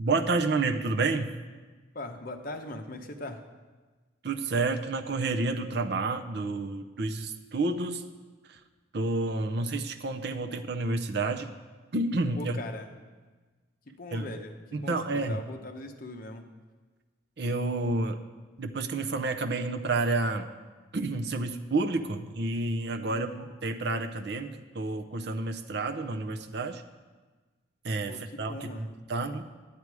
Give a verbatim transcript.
Boa tarde, meu amigo, tudo bem? Pá, boa tarde, mano. Como é que você tá? Tudo certo, na correria do trabalho, do, dos estudos. Tô, não sei se te contei, voltei para a universidade. Pô, Eu- cara, que bom, eu- velho. Que bom então, escutar. é, Voltar a fazer estudo mesmo. eu depois que eu me formei, acabei indo para a área de serviço público e agora eu voltei para a área acadêmica. Estou cursando mestrado na universidade, é, Pô, que federal aqui bom, do mano. estado.